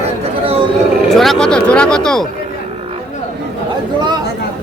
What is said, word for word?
জোড়া কত জোড়া কত